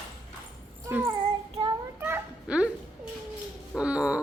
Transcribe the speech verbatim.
Mm. Mm. Mama.